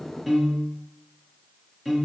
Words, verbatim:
(no speech)